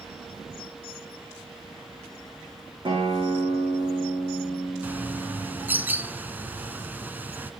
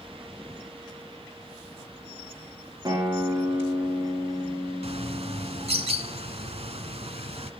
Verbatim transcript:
(no speech)